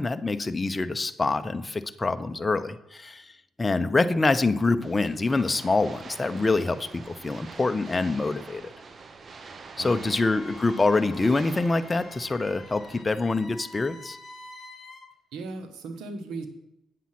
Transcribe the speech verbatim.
That makes it easier to spot and fix problems early. And recognizing group wins, even the small ones, that really helps people feel important and motivated. So, does your group already do anything like that to sort of help keep everyone in good spirits? Yeah, sometimes we